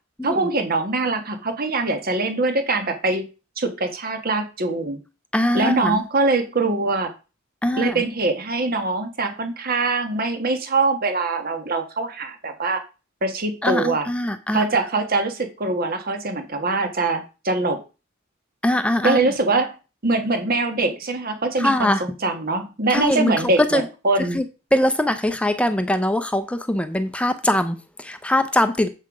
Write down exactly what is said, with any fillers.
อืก็คงเห็นม น้องน่ารักค่ะ เขาพยายามอยากจะเล่นด้วย ด้วยการแบบไปฉุดกระชากลากจูง อแล้วน้องา ก็เลยกลัว อเลยเป็นา เหตุให้น้องจะค่อนข้างไม่ ไม่ชอบเวลาเรา เราเข้าหาแบบว่าประชิดอตัว า ๆ ๆ ๆ เขาจะ เขาจะรู้สึกกลัว แล้วเขาจะเหมือนกับว่าจะ จะหลบ อา ก็เลยรูๆ ้ๆ สึกว่า เหมือน เหมือนแมวเด็ก ใช่ไหมคะ เขาจะคมี่ะ ความทรงจำเนาะ น่า ใช่ น่าจะเหมเหืมือนเขอนเด็ก ก็เจหมะ ือนคจะน คล้าย เป็นลักษณะคล้าย ๆ กันเหมือนกันนะว่า เขาก็คือเหมือนเป็นภาพจำ ภาพจำติด